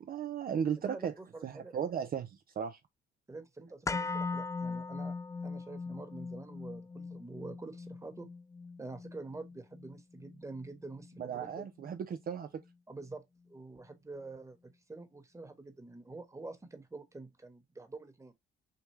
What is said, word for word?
ما بس إنجلترا أنا كانت بُص هاقول لك في ح حاجة. وضع سهل بصراحة. في اللي أنت في اللي أنت قُلت لي ده الصراحة لأ، يعني أنا أنا شايف نيمار من زمان وكل وكل تصريحاته يعني على فكرة نيمار بيحب ميسي جدًا، جدًا وميسي ما أنا بيحبه جدًا. عارف وباحب كريستيانو على فكرة. آه بالضبط، وباحب كريستيانو وكريستيانو بيحبه جدًا، يعني هو هو أصلًا كان بيحبهم كان كان بيحبهم الاتنين.